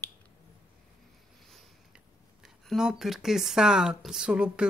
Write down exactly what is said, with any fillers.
No, perché sa, solo per